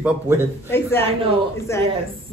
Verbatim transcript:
up with. Exactly. Exactly. Yes.